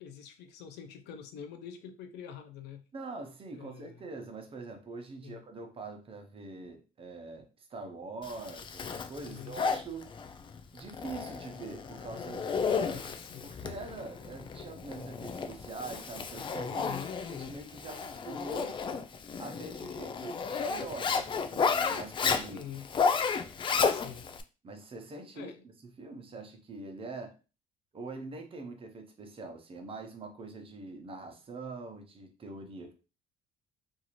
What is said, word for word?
existe ficção científica no cinema desde que ele foi criado, né? Não, sim, com É, certeza. Mas, por exemplo, hoje em dia, quando eu paro pra ver é, Star Wars, essas coisas, eu acho difícil de ver, por causa do... Porque era, era- tinha as efeitos especiais, sabe? Tinha meio que já sabia. A gente hum, sim. mas você sente isso É, nesse filme? Você acha que ele é. Ou ele nem tem muito efeito especial, assim, é mais uma coisa de narração e de teoria?